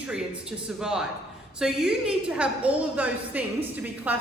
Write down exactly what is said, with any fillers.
nutrients to survive. So you need to have all of those things to be classified